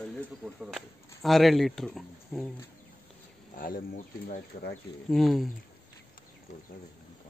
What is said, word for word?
ಆರೇಳು ಲೀಟ್ರು ಹ್ಞೂ ಆಲೆ ಮೂರು ತಿಂಗಳು ಆಯ್ತು ಹಾಕಿ